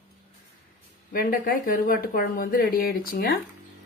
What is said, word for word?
வெண்டைக்காய் கருவாட்டு குழம்பு வந்து ரெடி ஆயிடுச்சுங்க.